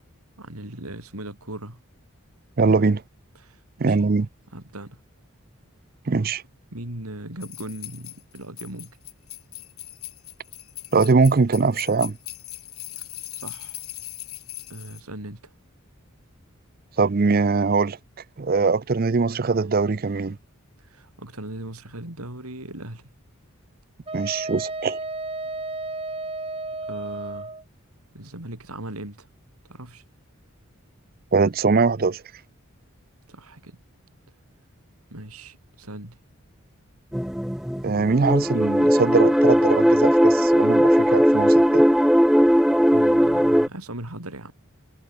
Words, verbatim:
عن ال- اسمه إيه ده الكورة. يلا بينا. ماشي، يعني هبدأ أنا. ماشي. مين جاب جون القضية ممكن؟ دلوقتي ممكن كان قفشة يا عم. صح. آه، اسألني أنت. طب مي- هقول لك آه، أكتر نادي مصري خد الدوري كان مين؟ أكتر نادي مصر خد الدوري الأهلي. مش اسأل. آه، الزمالك اتعمل إمتى؟ متعرفش؟ تسعمية وحداشر. صح كده. ماشي، اسألني. آه، مين الحارس اللي صد تلات ضربات جزاء في كأس أمم أفريقيا ألفين وستة؟ آه، عصام الحضري يا عم.